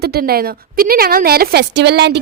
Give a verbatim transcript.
ായിരുന്നു പിന്നെ ഞങ്ങൾ നേരെ ഫെസ്റ്റിവൽ ലാൻഡ്